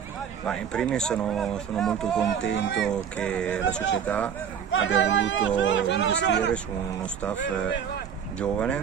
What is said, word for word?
Ma in primis sono, sono molto contento che la società abbia voluto investire su uno staff giovane